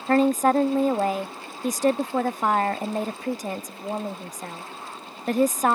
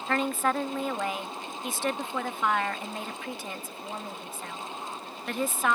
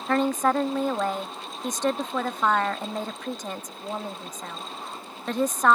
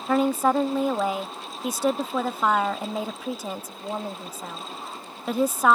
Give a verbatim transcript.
Turning suddenly away, he stood before the fire and made a pretense of warming himself. But his